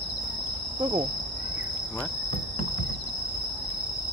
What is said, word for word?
Legal. Não é?